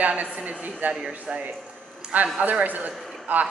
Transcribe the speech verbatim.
down as soon as he's out of your sight. Um, otherwise it looks